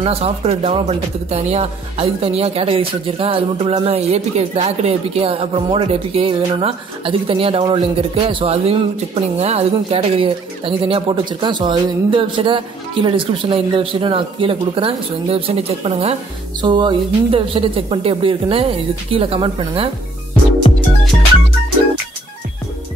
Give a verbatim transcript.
Software develop பண்ணுறதுக்கு தனியாக அதுக்கு தனியாக கேட்டகரிஸ் வச்சுருக்கேன். அது மட்டும் இல்லாமல் ஏபிகே கிராக்டு ஏபிகே அப்புறம் மோடட் ஏபிகே வேணும்னா அதுக்கு தனியாக டவுன்லோட் லிங்க் இருக்குது. ஸோ அதையும் செக் பண்ணிங்க. அதுக்கும் கேட்டகரி தனித்தனியாக போட்டு வச்சுருக்கேன். ஸோ அது இந்த வெப்சைட்டை கீழே டிஸ்கிரிப்ஷனில் இந்த வெப்சைட்டை நான் கீழே கொடுக்குறேன். ஸோ இந்த வெப்சைட்டை செக் பண்ணுங்கள். ஸோ இந்த வெப்சைட்டை செக் பண்ணிட்டு எப்படி இருக்குன்னு இதுக்கு கீழே கமெண்ட் பண்ணுங்கள்.